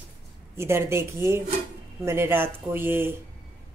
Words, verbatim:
इधर देखिए, मैंने रात को ये